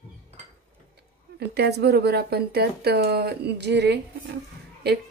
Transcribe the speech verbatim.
त्याचबरोबर आपण त्यात जिरे एक